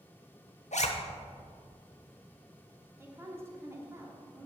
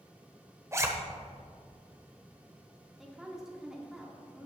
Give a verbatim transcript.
They promised to come at twelve.